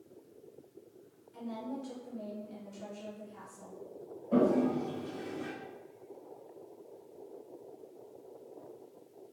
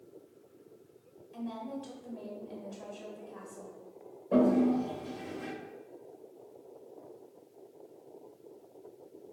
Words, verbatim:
And then they took the maiden and the treasure of the castle.